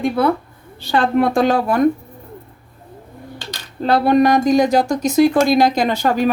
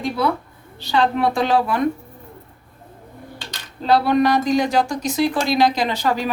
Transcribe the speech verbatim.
দিব স্বাদ মতো লবণ। লবণ না দিলে যত কিছুই করি না কেন সবই